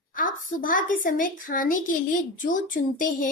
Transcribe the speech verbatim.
आप सुबह के समय खाने के लिए जो चुनते हैं